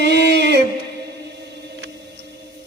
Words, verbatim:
(no speech)